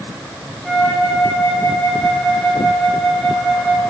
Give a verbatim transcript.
(no speech)